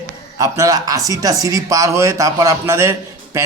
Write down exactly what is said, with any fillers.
আপনারা আশিটা সিঁড়ি পার হয়ে তারপর আপনাদের